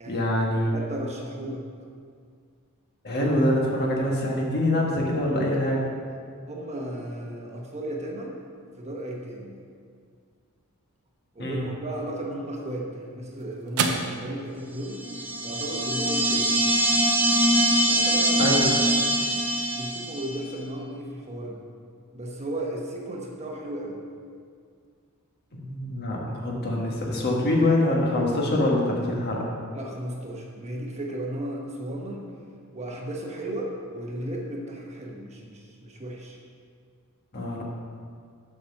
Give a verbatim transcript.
يعني تحب ارشحه لك؟ حلو ده نتفرج عليه، بس يعني اديني نبذة كده ولا اي حاجة. هم اطفال يتامى في دار ايتام، امم. وبيحكوا بقى علاقه ان هم اخوات، الناس اللي هم الاطفال اليتامى دول يعتبر كلهم اخوين. فانت بقى ايوه. بتشوفوا بيحصل معاهم ايه في الحوار ده. بس هو السيكونس بتاعه حلو قوي. لا نحطه على الليستة، بس هو طويل يعني ولا خمستاشر ولا تلاتين حلقة؟ لا خمستاشر، ما هي دي الفكره بقى، ان هو صغنن واحداثه حلوه والريتم بتاعها حلو، مش مش مش وحش. اه لا.